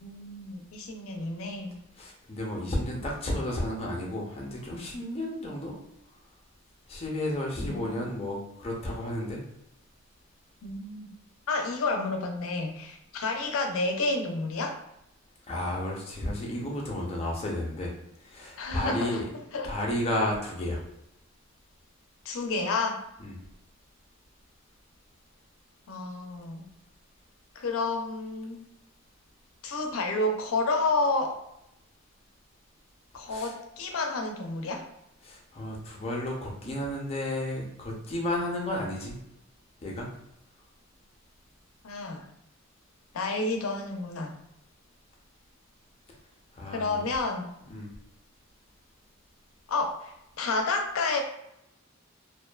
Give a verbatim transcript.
음, 이십 년 이내. 근데 뭐 이십 년 딱 채워서 사는 건 아니고 한 대충 십 년 정도? 십에서 십오 년 뭐 그렇다고 하는데. 음. 아, 이걸 물어봤네. 다리가 네 개인 동물이야? 아, 그렇지. 사실 이거부터 먼저 나왔어야 되는데 다리 다리가 두 개야. 두 개야? 음. 어, 그럼 두 발로 걸어, 걷기만 하는 동물이야? 어, 두 발로 걷긴 하는데 걷기만 하는 건 아니지. 얘가? 아, 날기도 하는구나. 아, 그러면, 음. 어, 바닷가에